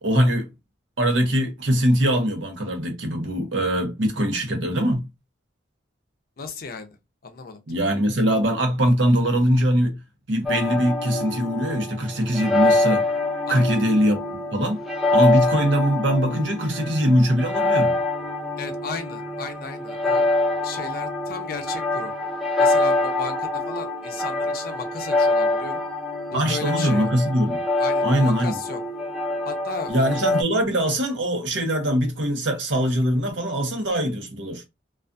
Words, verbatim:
O hani aradaki kesintiyi almıyor bankalardaki gibi bu e, Bitcoin şirketleri değil mi? Nasıl yani? Anlamadım tam. Yani mesela ben Akbank'tan dolar alınca hani bir belli bir kesintiye uğruyor ya işte kırk sekiz yirmi beşse kırk yedi elli yap falan. Ama Bitcoin'den ben bakınca kırk sekiz yirmi üçe bile alabiliyorum. Evet, aynı. Aynı aynı. O şeyler tam gerçek kuru. Mesela o bankada falan insanların içine makas açıyorlar biliyorum. Ha Burada işte öyle bir onu diyorum, şey yok. makası diyorum. Aynen, o Aynen aynen. makas yok. Hatta Yani sen dolar bile alsan o şeylerden Bitcoin sa- sağlayıcılarından falan alsan daha iyi diyorsun dolar.